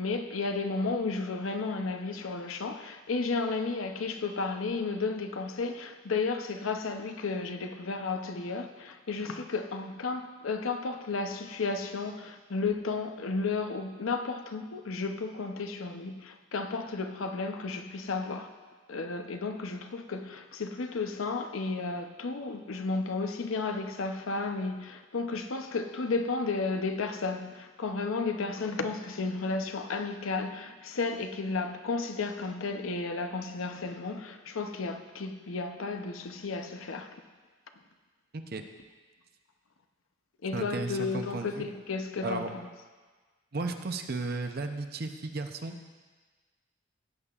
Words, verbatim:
Mais il y a des moments où je veux vraiment un avis sur le champ et j'ai un ami à qui je peux parler, il me donne des conseils. D'ailleurs, c'est grâce à lui que j'ai découvert Out to the Earth. Et je sais qu'importe la situation, le temps, l'heure ou n'importe où, je peux compter sur lui, qu'importe le problème que je puisse avoir. Euh, et donc, je trouve que c'est plutôt sain et euh, tout, je m'entends aussi bien avec sa femme. Et donc, je pense que tout dépend des, des personnes. Quand vraiment des personnes pensent que c'est une relation amicale, saine et qu'ils la considèrent comme telle et la considèrent sainement, je pense qu'il n'y a, qu'il y a pas de souci à se faire. Ok. Et toi, de ton côté, qu'est-ce que tu en penses? Moi, je pense que l'amitié fille-garçon,